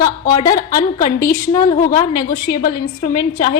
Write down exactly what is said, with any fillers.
order unconditional होगा, negotiable instrument चाहे